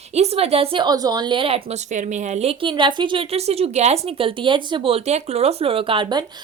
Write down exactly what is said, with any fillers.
इस वजह से ओजोन लेयर एटमॉस्फेयर में है। लेकिन रेफ्रिजरेटर से जो गैस निकलती है जिसे बोलते हैं क्लोरोफ्लोरोकार्बन,